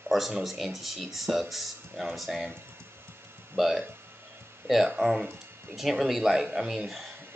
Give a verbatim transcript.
Arsenal's anti-cheat sucks, you know what I'm saying? But, yeah, um, you can't really, like, I mean,